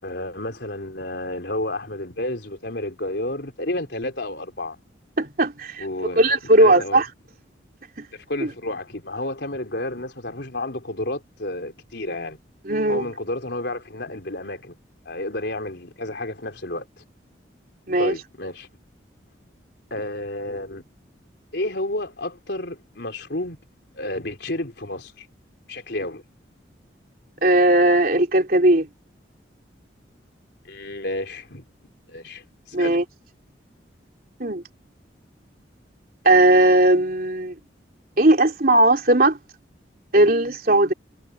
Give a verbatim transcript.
آه، مثلا آه، اللي هو احمد الباز وتامر الجيار تقريبا ثلاثة او اربعة. في كل الفروع وثلاثة او صح؟ ده في كل الفروع اكيد. ما هو تامر الجيار الناس ما تعرفوش انه عنده قدرات آه، كتيرة يعني. هو امم من قدراته ان هو بيعرف ينقل بالاماكن، آه، يقدر يعمل كذا حاجة في نفس الوقت. طيب ماشي. ماشي. آم، ايه هو اكتر مشروب آه، بيتشرب في مصر بشكل يومي؟ آه الكركديه. ماشي ماشي، اسألي. ماشي. مم. آم، ايه اسم عاصمة السعودية؟